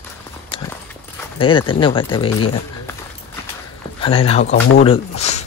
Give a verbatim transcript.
Đấy là tính như vậy, tại vì ở đây là họ còn mua được